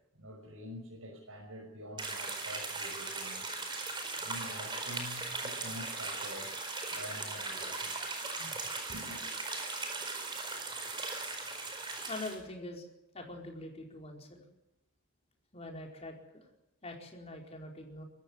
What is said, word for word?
You know, dreams it expanded beyond the first daydreaming. I mean, actions became started when I Another thing is accountability to oneself. When I track action, I cannot ignore